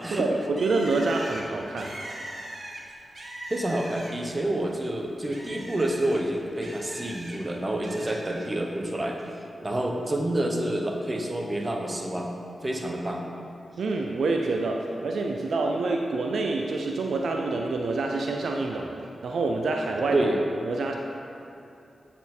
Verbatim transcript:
对，我觉得哪吒很好看，非常好看。以前我就就第一部的时候，我已经被它吸引住了，然后我一直在等第二部出来，然后真的是可以说没让我失望，非常的棒。嗯，我也觉得，而且你知道，因为国内就是中国大陆的那个哪吒是先上映的，然后我们在海外的哪吒